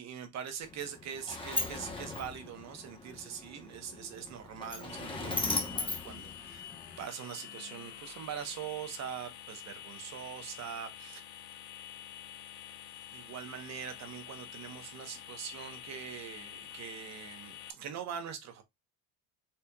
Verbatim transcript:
y me parece que es, que es, que es, que es válido, ¿no? Sentirse así, es, es, es normal, ¿no? Sentirse normal cuando pasa una situación pues embarazosa, pues vergonzosa. De igual manera también cuando tenemos una situación que, que, que no va a nuestro